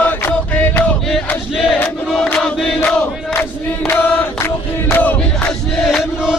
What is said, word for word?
من أجلهم نناضل من أجلنا ثقل من أجلهم